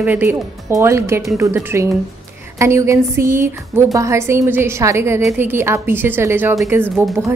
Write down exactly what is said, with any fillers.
where they all get into the train. And you can see वो बाहर से ही मुझे इशारे कर रहे थे कि आप पीछे चले जाओ, बिकॉज वो बहुत